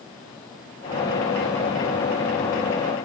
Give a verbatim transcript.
(no speech)